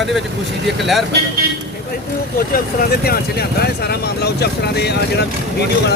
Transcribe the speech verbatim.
ਦੇ ਵਿੱਚ ਖੁਸ਼ੀ ਦੀ ਇੱਕ ਲਹਿਰ ਪੈਦਾ ਹੋਈ। ਕੁਝ ਅਫਸਰਾਂ ਦੇ ਧਿਆਨ 'ਚ ਲਿਆਂਦਾ ਇਹ ਸਾਰਾ ਮਾਮਲਾ, ਉੱਚ ਅਫਸਰਾਂ ਦੇ ਜਿਹੜਾ ਵੀਡੀਓ